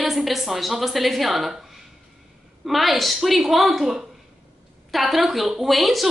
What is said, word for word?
as impressões, não vou ser leviana. Mas, por enquanto, tá tranquilo. O Angel